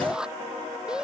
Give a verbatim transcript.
(no speech)